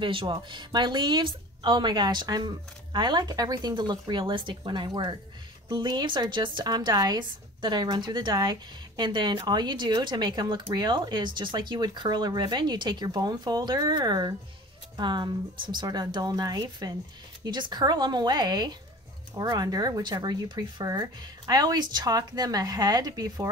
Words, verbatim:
visual. My leaves, oh my gosh, I'm I like everything to look realistic when I work. The leaves are just um, dies that I run through the die, and then all you do to make them look real is just like you would curl a ribbon. You take your bone folder or um, some sort of dull knife and you just curl them away or under, whichever you prefer. I always chalk them ahead before